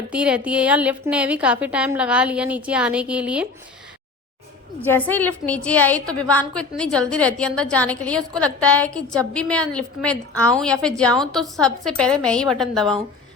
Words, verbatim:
करती रहती है। यार लिफ्ट ने भी काफ़ी टाइम लगा लिया नीचे आने के लिए। जैसे ही लिफ्ट नीचे आई तो विवान को इतनी जल्दी रहती है अंदर जाने के लिए, उसको लगता है कि जब भी मैं लिफ्ट में आऊँ या फिर जाऊँ तो सबसे पहले मैं ही बटन दबाऊँ।